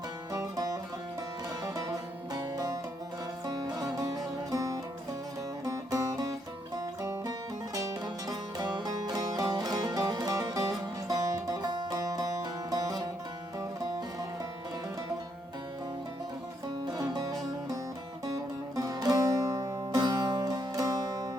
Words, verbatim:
(no speech)